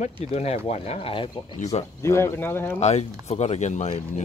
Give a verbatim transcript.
But you don't have one, huh? I have. You got. You have another helmet? I forgot again my.